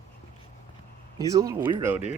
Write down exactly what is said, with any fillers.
He's a little weirdo, dude.